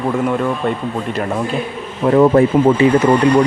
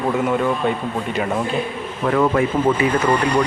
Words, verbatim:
കൊടുക്കുന്ന ഓരോ പൈപ്പും പൊട്ടിയിട്ടുണ്ട്. ഓക്കെ, ഓരോ പൈപ്പും പൊട്ടിയിട്ട് ത്രോട്ടിൽ ബോഡി